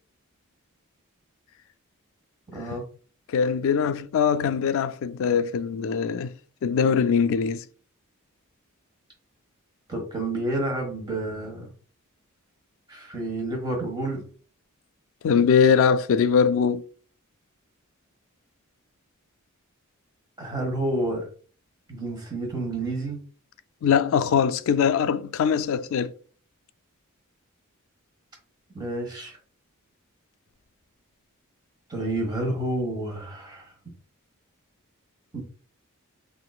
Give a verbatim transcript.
آه كان بيلعب في- اه كان بيلعب في الد... في ال... في الدوري الإنجليزي. طب كان بيلعب آه، في ليفربول. كان بيلعب في ليفربول. هل هو جنسيته إنجليزي؟ لا خالص، كده أرب... خمس أسئلة. ماشي. طيب هل هو